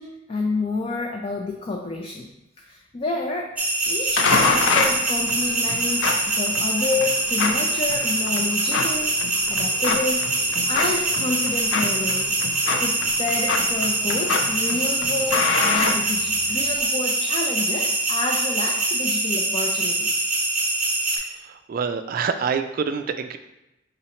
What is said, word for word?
and more about the cooperation, where each method complements the other to nurture knowledgeable, adaptable, and confident learners, prepared for both real-world and dig- real-world challenges as well as the digital opportunities. Well, I couldn't ag-